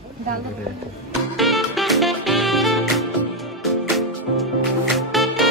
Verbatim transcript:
डाल दो।